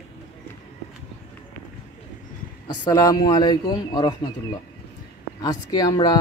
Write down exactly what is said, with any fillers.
আসসালামু আলাইকুম ওয়া রাহমাতুল্লাহ। আজকে আমরা